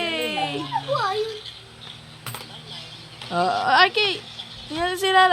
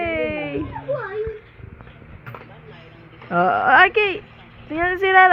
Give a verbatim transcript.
Yay! Oh, okay. Tingnan si Rara.